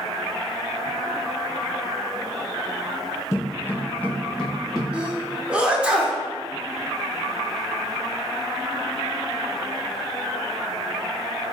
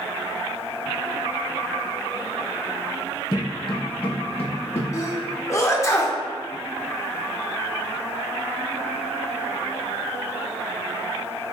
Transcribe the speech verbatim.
(no speech)